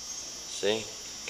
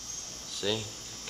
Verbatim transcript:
See?